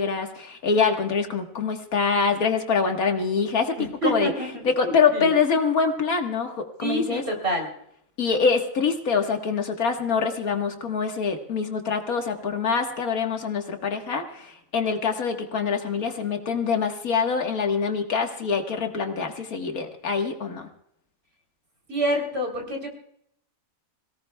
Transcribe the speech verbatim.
Ella al contrario es como, ¿cómo estás? Gracias por aguantar a mi hija. Ese tipo como de, de pero, pero desde un buen plan, ¿no? Como sí, dices. Sí, total. Y es triste, o sea, que nosotras no recibamos como ese mismo trato, o sea, por más que adoremos a nuestra pareja, en el caso de que cuando las familias se meten demasiado en la dinámica, sí hay que replantear si seguir ahí o no. Cierto, porque yo